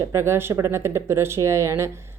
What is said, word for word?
പ്രകാശ പഠനത്തിൻ്റെ തുടർച്ചയായാണ്